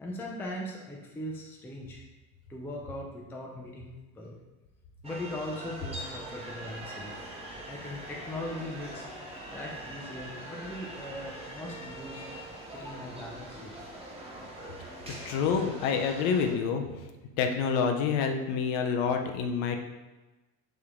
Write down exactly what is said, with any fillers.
And sometimes it feels strange to work out without meeting people, but it also feels comfortable and safe. I think technology makes life easier, but we uh, must use it in a balanced way. True, I agree with you. Technology helped me a lot in my